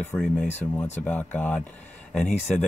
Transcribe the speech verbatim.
Freemason once about God, and he said that